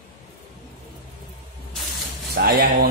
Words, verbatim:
Sayang